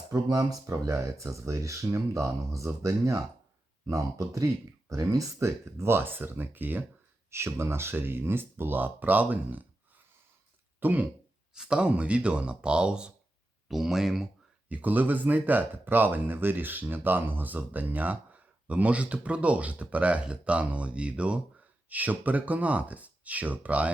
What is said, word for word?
проблем справляється з вирішенням даного завдання. Нам потрібно перемістити два сірники, щоб наша рівність була правильною. Тому ставимо відео на паузу, думаємо, і коли ви знайдете правильне вирішення даного завдання, ви можете продовжити перегляд даного відео, щоб переконатись, що ви правильно